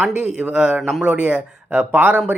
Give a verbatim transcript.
தாண்டி நம்மளுடைய பாரம்பரிய